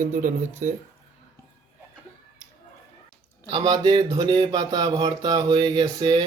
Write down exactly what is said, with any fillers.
কিন্তু উঠানো হচ্ছে। আমাদের ধনে পাতা ভর্তা হয়ে গেছে।